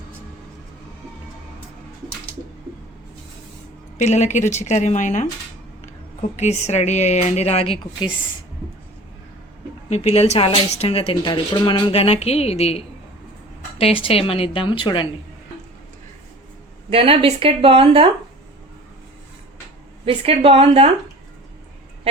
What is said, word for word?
పిల్లలకి రుచికరమైన cookies ready అయ్యాయండి. రాగి కుకీస్ మీ పిల్లలు చాలా ఇష్టంగా తింటారు. ఇప్పుడు మనం గనకి ఇది టేస్ట్ చేయమని ఇద్దాము. చూడండి గన, బిస్కెట్ బాగుందా? బిస్కెట్ బాగుందా?